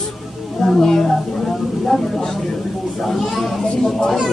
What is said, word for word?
Yeah.